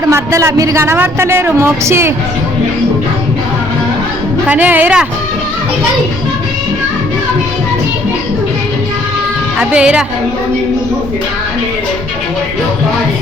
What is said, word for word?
మధ్యలో మీరు కనబడతలేరు మోక్షి కానీ ఎయిరా అబ్బే ఎయిరా